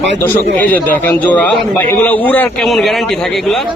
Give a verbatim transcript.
দর্শক এই যে দেখেন জোড়া বা এগুলা উড়ার কেমন গ্যারান্টি থাকে এগুলা?